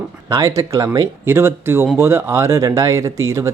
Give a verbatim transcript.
ஞாயிற்றுக்கிழமை இருபத்தி ஒம்பது ஆறு ரெண்டாயிரத்தி இருபத்தி